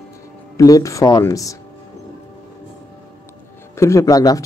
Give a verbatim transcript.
Platforms. फिर से paragraph